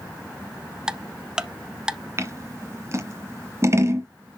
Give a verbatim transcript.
(no speech)